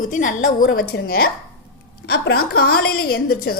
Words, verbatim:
ஊற்றி நல்லா ஊற வச்சுருங்க. அப்புறம் காலையில் எழுந்திரிச்சதும்